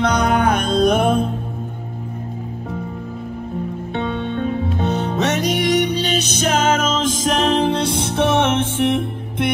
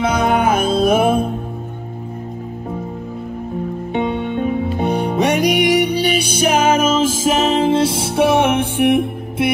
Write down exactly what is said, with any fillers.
my love. When the evening shadows and the stars appear.